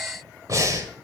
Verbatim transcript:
(no speech)